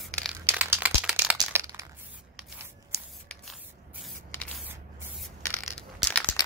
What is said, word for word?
(no speech)